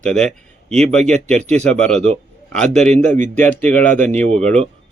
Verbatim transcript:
ಈ ಬಗ್ಗೆ ಚರ್ಚಿಸಬಾರದು. ಆದ್ದರಿಂದ ವಿದ್ಯಾರ್ಥಿಗಳಾದ ನೀವುಗಳು